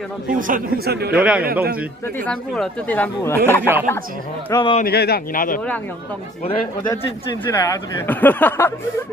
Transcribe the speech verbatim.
风声风声流量永动机，这第三步了，这第三步了。流量永动机，然后没有，你可以这样，你拿着流量永动机，我的我的进进进来啊这边。